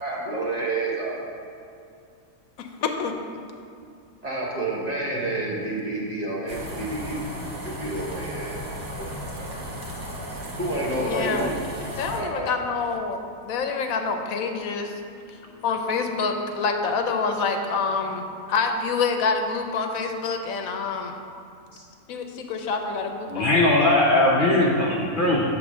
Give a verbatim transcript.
blow their heads off. I put a bad-ass D V D on that D V D. Who ain't gonna yeah, they don't even got no, they don't even got no pages on Facebook like the other ones. Like um, I View It got a group on Facebook, and um, Secret Shopper got a group on Facebook. I ain't gonna lie, I View It coming through.